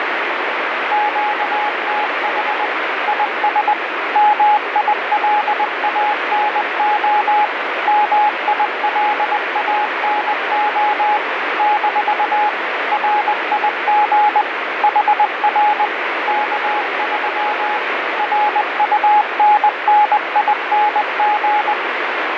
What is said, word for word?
(no speech)